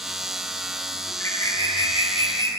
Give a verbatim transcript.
(no speech)